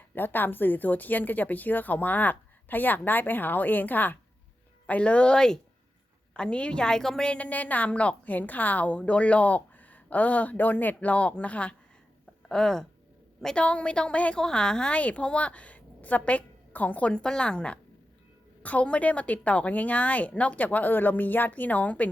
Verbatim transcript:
แล้วตามสื่อโซเชียลก็จะไปเชื่อเขามากถ้าอยากได้ไปหาเอาเองค่ะไปเลยอันนี้ยายก็ไม่ได้แนะนำหรอกเห็นข่าวโดนหลอกเออโดนเน็ตหลอกนะคะเออไม่ต้องไม่ต้องไปให้เขาหาให้เพราะว่าสเปคของคนฝรั่งน่ะเขาไม่ได้มาติดต่อกันง่ายๆนอกจากว่าเออเรามีญาติพี่น้องเป็น